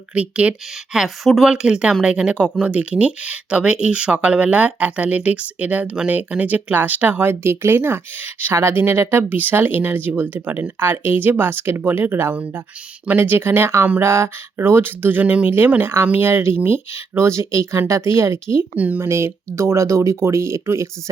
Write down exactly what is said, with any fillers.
Cricket, হ্যাঁ football খেলতে আমরা এখানে কখনো দেখিনি। তবে এই সকালবেলা অ্যাথলেটিক্স এরা মানে এখানে যে ক্লাসটা হয় দেখলেই না সারাদিনের একটা বিশাল এনার্জি বলতে পারেন। আর এই যে বাস্কেটবলের গ্রাউন্ডটা মানে যেখানে আমরা রোজ দুজনে মিলে মানে আমি আর রিমি রোজ এইখানটাতেই আর কি মানে দৌড়াদৌড়ি করি, একটু এক্সারসাইজ